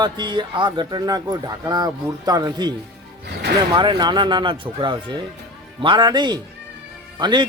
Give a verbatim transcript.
આ ગટરના કોઈ ઢાંકણા બુરતા નથી અને મારે નાના નાના છોકરાઓ છે, મારા નહીં અનેક